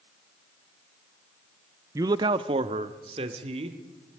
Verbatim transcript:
"You look out for her," says he.